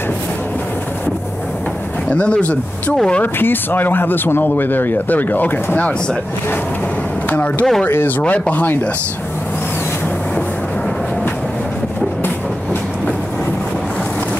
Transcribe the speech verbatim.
And then there's a door piece. Oh, I don't have this one all the way there yet. There we go. Okay, now it's set. And our door is right behind us.